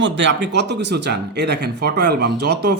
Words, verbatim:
মধ্যে আপনি কত কিছু চান, এই দেখেন ফটো অ্যালবাম, যত